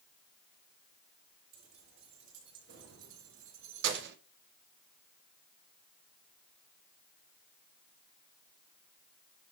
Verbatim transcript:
(no speech)